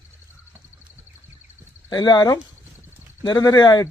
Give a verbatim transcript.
എല്ലാവരും നിരനിരയായിട്ട്